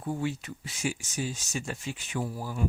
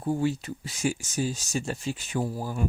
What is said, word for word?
Oui, tout, c'est, c'est, c'est de la fiction. Hein.